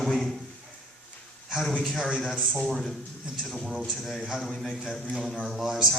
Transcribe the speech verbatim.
We, how do we carry that forward into the world today? How do we make that real in our lives? How